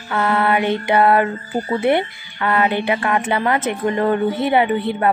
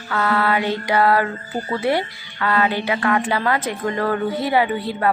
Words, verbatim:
আর এটা পুকুদের, আর এটা কাতলা মাছ, এগুলো রুহির আর রুহির বাবা